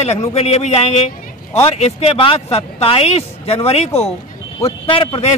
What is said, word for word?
लखनऊ के लिए भी जाएंगे और इसके बाद सत्ताईस जनवरी को उत्तर प्रदेश